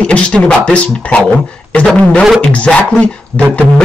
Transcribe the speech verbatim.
interesting about this problem is that we know exactly the, the